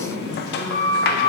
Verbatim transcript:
(no speech)